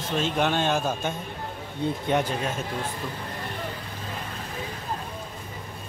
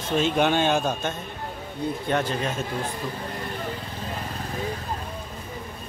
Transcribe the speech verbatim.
वही गाना याद आता है। ये क्या जगह है दोस्तों।